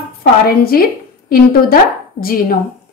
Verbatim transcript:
pharyngeal into the genome.